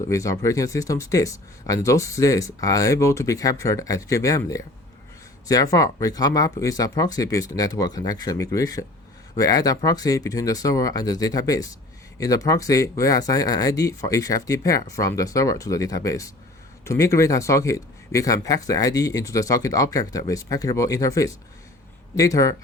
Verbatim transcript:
with operating system states, and those states are unable to be captured at J V M layer. Therefore, we come up with a proxy-based network connection migration. We add a proxy between the server and the database. In the proxy, we assign an I D for each F D pair from the server to the database. To migrate a socket, we can pack the I D into the socket object with packable interface. Later,